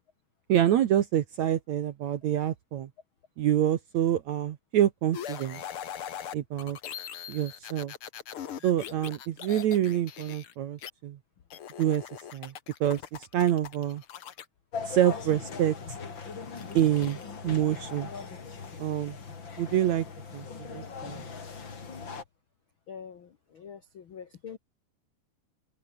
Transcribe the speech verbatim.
You are not just excited about the outcome, you also uh, feel confident about yourself. So um, it's really, really important for us to do exercise because it's kind of uh, self-respect in motion. Um, would you like to contribute to Um, yes, you've explained